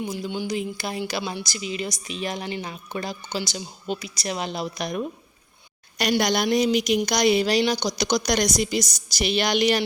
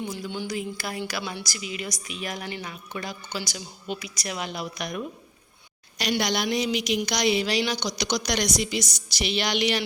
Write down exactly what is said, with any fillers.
ముందు ముందు ఇంకా ఇంకా మంచి వీడియోస్ తీయాలని నాకు కూడా కొంచెం హోప్ ఇచ్చే వాళ్ళు అవుతారు. అండ్ అలానే మీకు ఇంకా ఏవైనా కొత్త కొత్త రెసిపీస్ చేయాలి అని